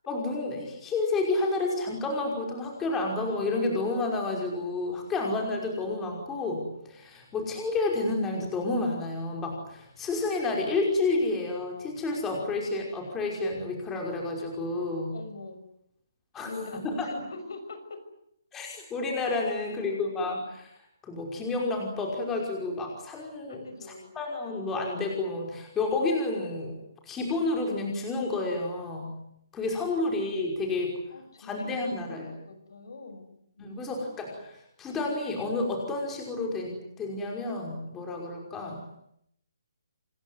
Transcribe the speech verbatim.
막 눈 흰색이 하늘에서 잠깐만 보여도 막 학교를 안 가고 막 이런 게 너무 많아 가지고 학교 안 가는 날도 너무 많고 뭐 챙겨야 되는 날도 너무 많아요. 막 스승의 날이 일 주일이에요. Teachers Appreciation Appreciation Week라 그래 가지고. 어머. 오. 우리나라는 그리고 막 그 뭐 김영란법 해 가지고 막 삼 그죠. 삼만 원 뭐 안 되고 뭐 여기는 기본으로 그냥 주는 거예요. 그게 선물이 되게 어 되게 관대한 좋은 나라예요. 것 같아요. 음 그래서 그러니까 부담이 어느 어떤 식으로 됐 됐냐면 뭐라 그럴까?